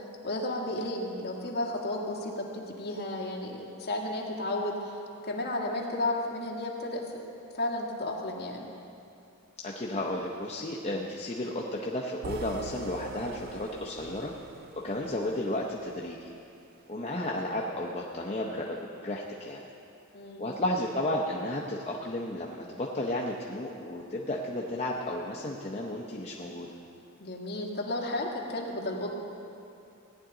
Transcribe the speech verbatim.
وده طبعًا بيقلقني، لو في بقى خطوات بسيطة ابتدي بيها يعني تساعدها إن هي تتعود، وكمان علامات كده أعرف منها إن هي ابتدت ف فعلًا تتأقلم يعني. أكيد هاقول لِك بُصّي، أنتِ سيبي القطة كده في أوضة مثلًا لوحدها لفترات قصيرة، وكمان زوّدي الوقت تدريجي، ومعاها ألعاب أو بطانية بر براحتك يعني، إمم. وهتلاحظي طبعًا إنها بتتأقلم لمّا تبطّل يعني تموق وتبدأ كده تلعب أو مثلًا تنام وأنتِ مش موجودة. جميل، طب لو الحيوان كان كلب بدل قطة؟